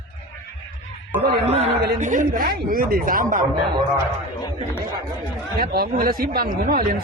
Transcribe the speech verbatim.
ก็เรียนมือนี่ก็เรียนมือก็ได้มือดีสามบังเนี่ยออกมือละสิบบังเหมือนว่าเรียน